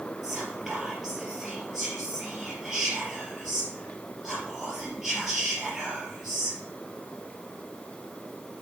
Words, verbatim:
Sometimes the things you see in the shadows are more than just shadows.